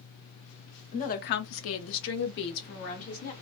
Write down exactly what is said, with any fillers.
Another confiscated the string of beads from around his neck.